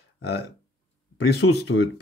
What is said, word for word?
присутствуют